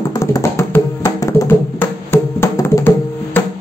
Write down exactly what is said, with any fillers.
(no speech)